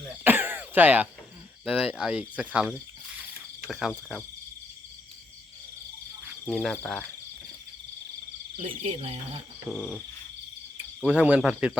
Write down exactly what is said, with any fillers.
ใช่อ่ะได้ๆเอาอีกสักคำสักคำสักคำนี่หน้าตาเละๆหน่อยนะฮะอืมอู้ถ้าเหมือนผัดเผ็ดปลา